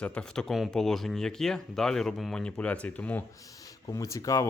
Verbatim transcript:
Це в такому положенні, як є. Далі робимо маніпуляції. Тому, кому цікаво,